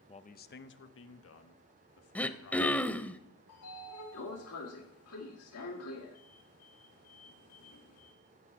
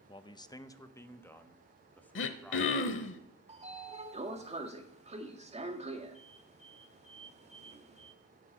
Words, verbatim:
While these things were being done, the freight rocket... Doors closing. Please stand clear.